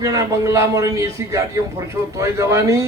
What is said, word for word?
બંગલામાં એસી ગાડીઓ ફરશો તોય જવાની